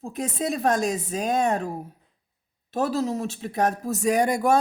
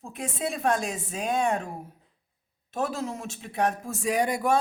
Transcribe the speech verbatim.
Porque se ele valer zero, todo número multiplicado por zero é igual a